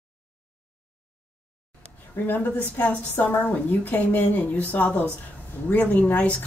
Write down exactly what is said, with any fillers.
Remember this past summer when you came in and you saw those really nice